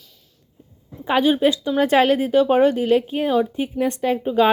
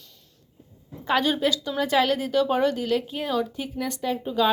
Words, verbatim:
কাজুর paste তোমরা চাইলে দিতেও পারো, দিলে কি ওর থিকনেসটা একটু গাঢ়